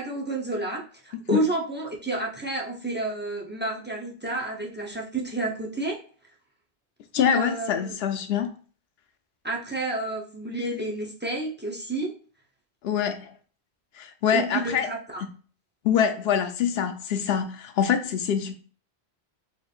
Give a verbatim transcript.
gorgonzola au jambon. Et puis après, on fait euh, margarita avec la charcuterie à côté. Ok, ouais, Euh, ça, ça marche bien. Après, euh, vous voulez les, les steaks aussi. Ouais, Et ouais, puis le après, gratin. ouais, voilà, c'est ça, c'est ça. En fait, c'est c'est du